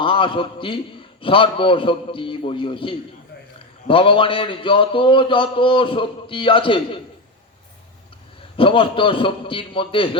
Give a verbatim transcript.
মহাশক্তি সর্বশক্তি বলিয়সী। ভগবানের যত যত শক্তি আছে সমস্ত শক্তির মধ্যে